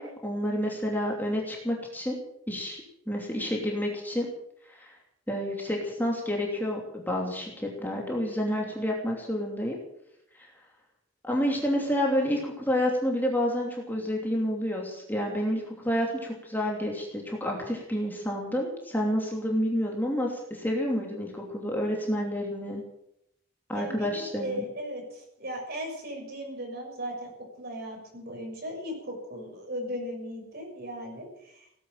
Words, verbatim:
Onları mesela öne çıkmak için, iş mesela işe girmek için e, yüksek lisans gerekiyor bazı şirketlerde. O yüzden her türlü yapmak zorundayım. Ama işte mesela böyle ilkokul hayatımı bile bazen çok özlediğim oluyor. Yani benim ilkokul hayatım çok güzel geçti. Çok aktif bir insandım. Sen nasıldın bilmiyordum ama seviyor muydun ilkokulu, öğretmenlerini, Ya benim e, arkadaşlarını? evet ya en sevdiğim dönem zaten okul hayatım boyunca ilkokul e, dönemiydi yani.